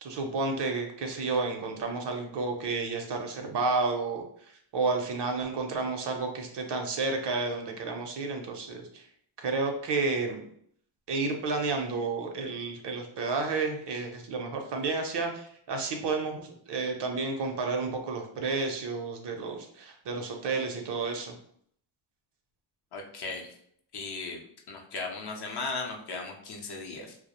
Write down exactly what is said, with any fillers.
Tú suponte, qué sé yo, encontramos algo que ya está reservado o al final no encontramos algo que esté tan cerca de donde queremos ir. Entonces, creo que e ir planeando el, el hospedaje es lo mejor. También hacia, así podemos eh, también comparar un poco los precios de los, de los hoteles y todo eso. Ok. Y nos quedamos una semana, nos quedamos quince días.